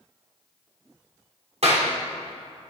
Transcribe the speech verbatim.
(no speech)